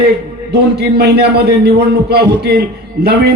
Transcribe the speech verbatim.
दोन तीन महिन्यामध्ये निवडणुका होतील, नवीन